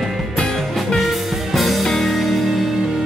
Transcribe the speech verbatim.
(no speech)